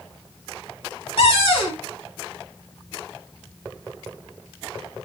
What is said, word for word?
(no speech)